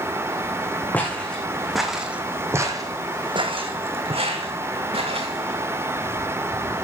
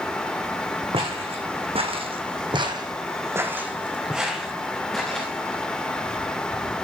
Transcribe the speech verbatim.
(no speech)